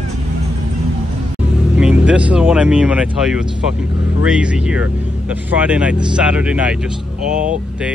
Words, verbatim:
I mean, this is what I mean when I tell you it's fucking crazy here. The Friday night, the Saturday night, just all day.